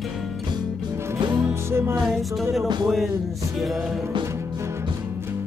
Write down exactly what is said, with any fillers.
dulce maestro de elocuencia,